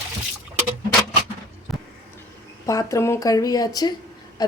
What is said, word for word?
பாத்திரமும் கழுவியாச்சு.